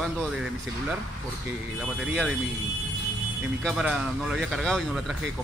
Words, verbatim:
grabando desde mi celular porque la batería de mi, de mi cámara no la había cargado y no la traje con